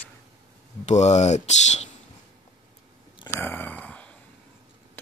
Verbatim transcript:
But uh,